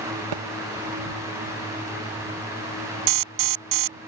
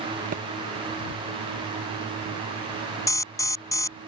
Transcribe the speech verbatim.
(no speech)